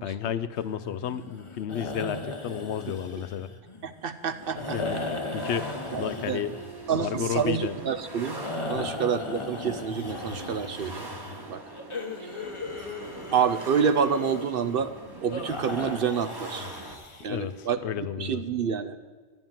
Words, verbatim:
Ben hangi kadına sorsam filmde izleyen erkekten olmaz diyorlardı mesela. Yani, çünkü hani Margot Robbie'ydi. Bana şu kadar lafını kesin özür dilerim, sana şu kadar söyleyeyim. Bak. Abi öyle bir adam olduğun anda o bütün kadınlar üzerine atlar. Yani evet, bak, öyle de bir şey değil yani.